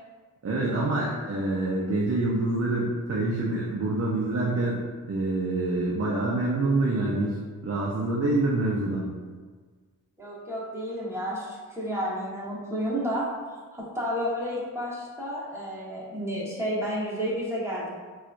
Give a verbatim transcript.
Evet ama e, Gece Yıldızları Kayışı'nı buradan izlerken e, bayağı memnundun yani. Hiç rahatsız da değildin mevzudan. Yok yok değilim ya, şükür yani yine mutluyum da. Hatta böyle ilk başta e, hani şey, ben yüze yüze geldim